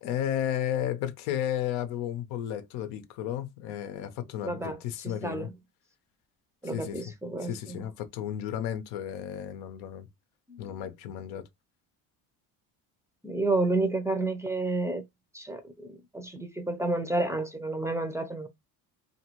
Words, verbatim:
Eh, perché avevo un polletto da piccolo e ha fatto una Vabbè, ci bruttissima sta, fine. lo lo Sì, sì, sì, capisco sì, sì, sì, ha questo. fatto un giuramento e non l'ho non l'ho mai più mangiato. Io l'unica carne che cioè, faccio difficoltà a mangiare, anzi non ho mai mangiato,